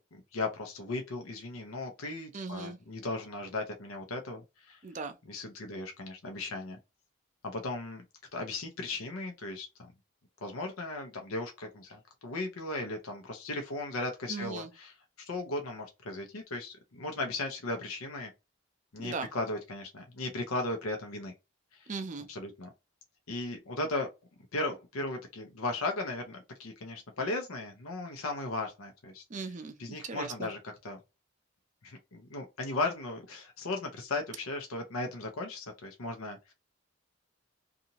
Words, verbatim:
Я просто выпил, извини, но ты, типа, Мгм. не должна ждать от меня вот этого, Да. если ты даешь, конечно, обещание. А потом как-то объяснить причины, то есть там, возможно, там девушка, не знаю, как-то выпила или там просто телефон, зарядка села. Мгм. Что угодно может произойти. То есть можно объяснять всегда причины, не Да. прикладывать, конечно, не прикладывая при этом вины. Мгм. Абсолютно. И вот это перв первые такие два шага, наверное, такие, конечно, полезные, но не самые важные. То есть Мгм. без них можно Интересно. даже как-то, ну, они важны, но сложно представить вообще, что это на этом закончится. То есть можно